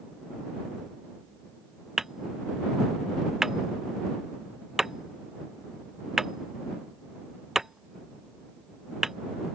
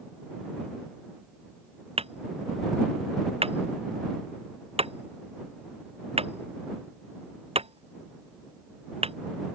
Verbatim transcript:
(no speech)